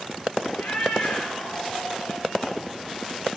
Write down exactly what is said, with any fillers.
(no speech)